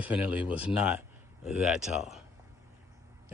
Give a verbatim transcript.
Definitely was not that tall.